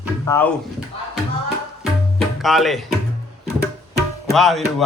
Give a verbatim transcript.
આવું કાલે વાહ વીરુ